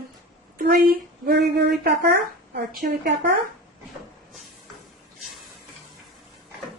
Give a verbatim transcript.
three very, very pepper or chili pepper.